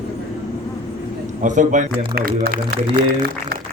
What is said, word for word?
અશોકભાઈ એમનો અભિવાદન કરીએ.